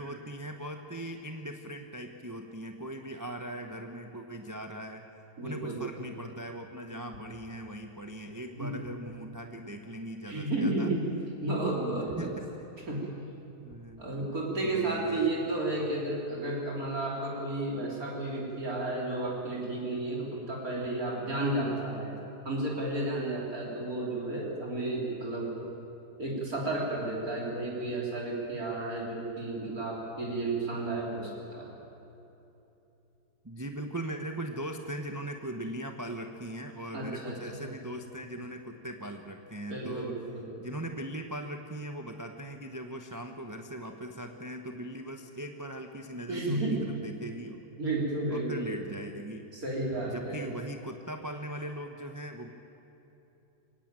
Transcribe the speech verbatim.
होती हैं बहुत ही इनडिफरेंट टाइप की होती हैं। कोई भी आ रहा है घर में, कोई भी जा रहा है, उन्हें कुछ बिल्कुल, फर्क नहीं पड़ता है, वो अपना जहाँ पड़ी हैं वहीं पड़ी हैं। एक बार अगर मुंह उठा के देख लेंगी ज़्यादा से ज़्यादा बहुत बहुत और कुत्ते के साथ ये तो है कि अगर अगर का मतलब आपका कोई वैसा कोई व्यक्ति आ रहा है जो आपके लिए ठीक नहीं है, तो कुत्ता पहले ही आप जान जाता है, हमसे पहले जान जाता है, तो वो जो है हमें मतलब एक तो सतर्क कर देता है कि भाई कोई ऐसा व्यक्ति आ रहा है जो कि मतलब आपके लिए नुकसानदायक हो सकता है। जी बिल्कुल, मेरे कुछ दोस्त हैं जिन्होंने कोई बिल्लियां पाल रखी हैं, और मेरे अच्छा कुछ ऐसे अच्छा। भी दोस्त हैं जिन्होंने कुत्ते पाल रखे हैं। तो बिल्कुल बिल्कुल। जिन्होंने बिल्ली पाल रखी है वो बताते हैं कि जब वो शाम को घर से वापस आते हैं तो बिल्ली बस एक बार हल्की सी नज़र से उनकी तरफ देखेगी बिल्कुल और फिर बिल्कुल। लेट जाएगी। सही बात है। जबकि वही कुत्ता पालने वाले लोग जो हैं वो